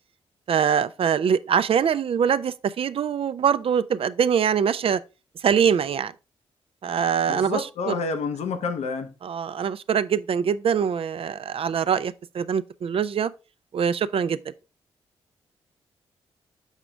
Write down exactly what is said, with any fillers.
ف فل عشان الولاد يستفيدوا وبرضه تبقى الدنيا يعني ماشية سليمة يعني، فأنا بالضبط آه، باشكر هي منظومة كاملة يعني. آه، أنا باشكرك جدًا، جدًا، وعلى رأيك في استخدام التكنولوجيا، وشكرًا جدًا.